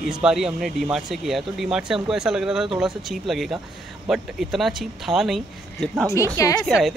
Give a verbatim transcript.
इस बार ही हमने D mart से किया है, तो डी मार्ट से हमको ऐसा लग रहा था थोड़ा सा चीप लगेगा, बट इतना चीप था नहीं जितना हम लोग सोच के आए थे।